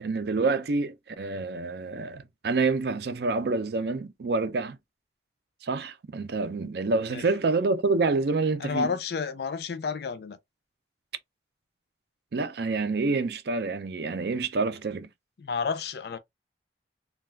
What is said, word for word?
ان دلوقتي آه انا ينفع اسافر عبر الزمن وارجع، صح؟ ما انت لو سافرت هتقدر ترجع للزمن اللي انت انا ما فيه. اعرفش ما اعرفش ينفع ارجع ولا لا. لا يعني ايه مش هتعرف، يعني يعني ايه مش هتعرف ترجع؟ ما اعرفش انا